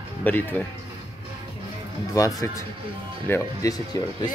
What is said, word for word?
бритвы. двадцать лео, десять евро.